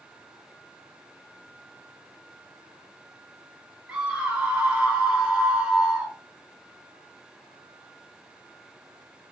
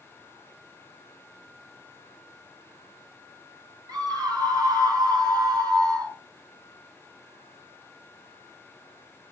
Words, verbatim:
(no speech)